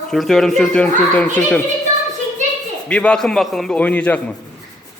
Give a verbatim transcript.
Sürtüyorum, sürtüyorum, sürtüyorum, sürtüyorum. Bir bakın bakalım bir oynayacak mı?